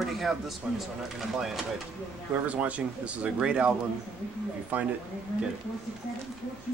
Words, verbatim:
I already have this one, so I'm not going to buy it, but whoever's watching, this is a great album. If you find it, get it.